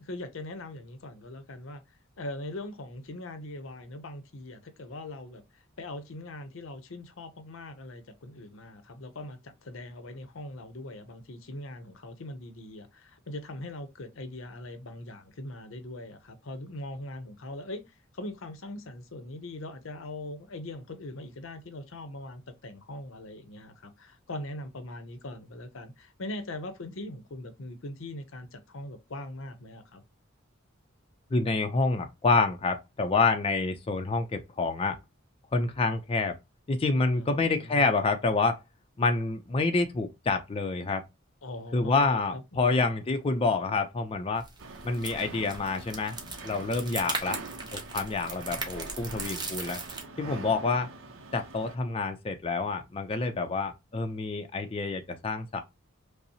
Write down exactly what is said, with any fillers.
คืออยากจะแนะนำอย่างนี้ก่อนก็แล้วกันว่าเอ่อในเรื่องของชิ้นงาน ดี ไอ วาย เนาะบางทีอะถ้าเกิดว่าเราแบบไปเอาชิ้นงานที่เราชื่นชอบมากๆอะไรจากคนอื่นมาอะครับแล้วก็มาจัดแสดงเอาไว้ในห้องเราด้วยอะบางทีชิ้นงานของเขาที่มันดีๆอะมันจะทำให้เราเกิดไอเดียอะไรบางอย่างขึ้นมาได้ด้วยอะครับพอมองงานของเขาแล้วเฮ้ยเขามีความสร้างสรรค์ส่วนนี้ดีเราอาจจะเอาไอเดียของคนอื่นมาอีกก็ได้ที่เราชอบมาวางตกแต่งห้องอะไรอย่างเงี้ยอะครับก็แนะนำประมาณนี้ก่อนก็แล้วกันไม่แน่ใจว่าพื้นที่ของคุณแบบมีพื้นที่ในการจัดห้องแบบกว้างมากไหมอะครับคือในห้องอะกว้างครับแต่ว่าในโซนห้องเก็บของอะค่อนข้างแคบจริงๆมันอืก็ไม่ได้แคบอะครับแต่ว่ามันไม่ได้ถูกจัดเลยครับอ๋อคือว่าครับผมพออย่างที่คุณบอกอะครับพอเหมือนว่ามันมีไอเดียมาใช่ไหมเราเริ่มอยากแล้วความอยากเราแบบโอ้โฮพุ่งทวีคูณแล้วที่ผมบอกว่าจัดโต๊ะทำงานเสร็จแล้วอะมันก็เลยแบบว่าเออมีไอเดียอยากจะสร้างสรรค์